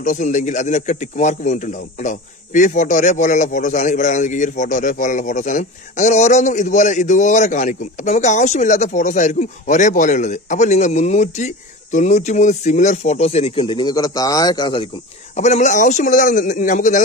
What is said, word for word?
Photos ഉണ്ടെങ്കിൽ അതിനൊക്കെ tick mark വീണിട്ടുണ്ടാവും കേട്ടോ. ഇപ്പൊ ഈ ഫോട്ടോ ഒരേപോലെയുള്ള ഫോട്ടോസ് ആണ്, ഇവിടെ ആണെങ്കിൽ ഈ ഒരു ഫോട്ടോ ഒരേപോലെയുള്ള ഫോട്ടോസ് ആണ്. അങ്ങനെ ഓരോന്നും ഇതുപോലെ ഇതുപോലെ കാണിക്കും. അപ്പൊ നമുക്ക് ആവശ്യമില്ലാത്ത ഫോട്ടോസ് ആയിരിക്കും ഒരേപോലെയുള്ളത്. അപ്പൊ നിങ്ങൾ മുന്നൂറ്റി തൊണ്ണൂറ്റി മൂന്ന് സിമിലർ ഫോട്ടോസ് എനിക്കുണ്ട്, നിങ്ങൾക്ക് ഇവിടെ താഴെ കാണാൻ സാധിക്കും. അപ്പൊ നമ്മൾ ആവശ്യമുള്ളതാണ് നമുക്ക്